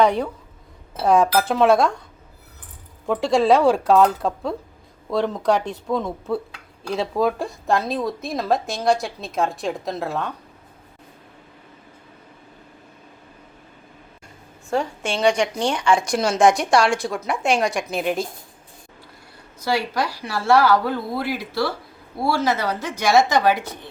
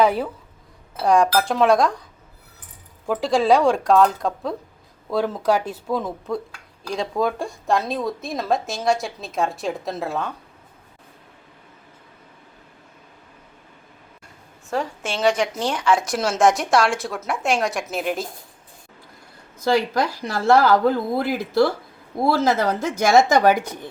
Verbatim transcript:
பச்சை மிளகா, பொட்டுக்கல்ல ஒரு கால் கப்பு, ஒரு முக்கால் டீஸ்பூன் உப்பு, இதை போட்டு தண்ணி ஊற்றி நம்ம தேங்காய் சட்னி கரைச்சி எடுத்துட்டுலாம். ஸோ தேங்காய் சட்னியை அரைச்சின்னு வந்தாச்சு. தாளித்து கொட்டினா தேங்காய் சட்னி ரெடி. ஸோ இப்போ நல்லா அவல் ஊறிடுத்து. ஊறினதை வந்து ஜலத்தை வடித்து